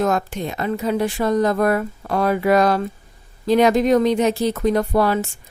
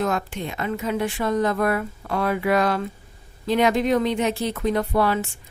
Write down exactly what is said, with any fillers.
जो आप थे अनकंडीशनल लवर, और um, इन्हें अभी भी उम्मीद है कि क्वीन ऑफ वॉन्ड्स